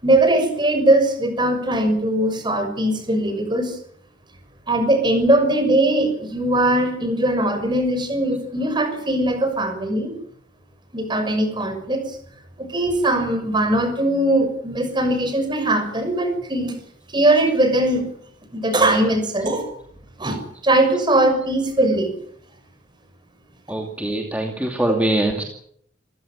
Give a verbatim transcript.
Never escalate this without trying to solve peacefully, because at the end of the day you are into an organization, you, you have to feel like a family without any conflicts. Okay, some one or two miscommunications may happen, but cle- clear it within the time itself. Try to solve peacefully. Okay, thank you for being